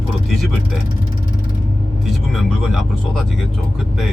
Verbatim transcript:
앞으로 뒤집을 때 뒤집으면 물건이 앞으로 쏟아지겠죠. 그때